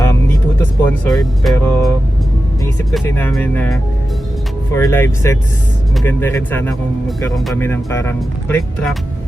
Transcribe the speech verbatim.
Um, hindi po ito sponsored, pero naisip kasi namin na for live sets, maganda rin sana kung magkaroon kami ng parang break track